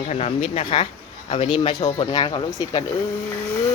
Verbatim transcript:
ขนมมิตรนะคะเอาวันนี้มาโชว์ผลงานของลูกศิษย์กันเออ